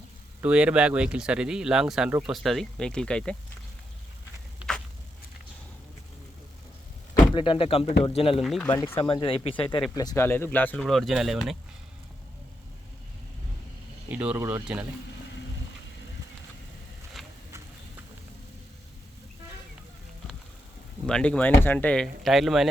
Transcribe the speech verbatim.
Two year bag vehicle sir ఇది. Long sun roof వస్తుంది వెహికల్కి అయితే. కంప్లీట్ అంటే కంప్లీట్ ఒరిజినల్ ఉంది. బండికి సంబంధించిన ఏపీస్ అయితే రిప్లేస్ కాలేదు. గ్లాసులు కూడా ఒరిజినలే ఉన్నాయి. ఈ డోర్ కూడా ఒరిజినలే. బండికి మైనస్ అంటే టైర్లు మైనస్